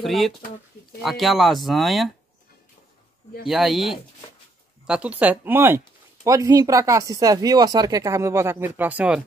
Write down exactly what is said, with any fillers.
frito. Aqui a lasanha. E aí, tá tudo certo. Mãe, pode vir pra cá se servir ou a senhora quer que a mãe botar comida pra senhora?